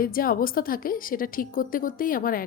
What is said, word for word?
যে অবস্থা থাকে সেটা ঠিক করতে করতেই আমার